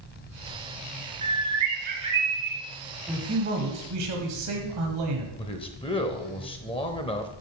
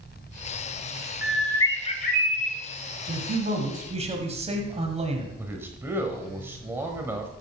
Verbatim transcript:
In a few moments we shall be safe on land. But his bill was long enough